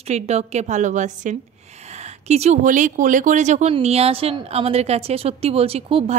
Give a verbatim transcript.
Street ডগকে ভালোবাসছেন। কিছু হলেই কোলে করে যখন নিয়ে আসেন আমাদের কাছে, সত্যি বলছি খুব